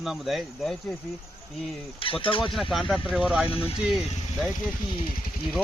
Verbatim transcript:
దయ దయచేసి ఈ కొత్తగా వచ్చిన కాంట్రాక్టర్ ఎవరు ఆయన నుంచి దయచేసి ఈ